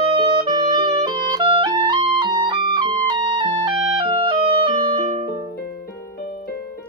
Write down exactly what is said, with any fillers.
(no speech)